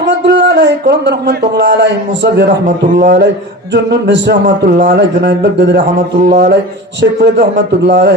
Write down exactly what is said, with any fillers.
রহমাতুল্লাহ আলাইহি, কোরআন রহমাতুল্লাহ আলাইহি, মুসাফির রহমাতুল্লাহ আলাইহি, জুন্নুন মিসরি রহমাতুল্লাহ আলাইহি, জুনাইদ বাগদাদি রহমাতুল্লাহ আলাইহি, শেখ ফরিদ রহমাতুল্লাহ আলাইহি।